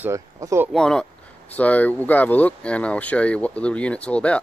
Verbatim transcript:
So I thought, why not? So we'll go have a look and I'll show you what the little unit's all about.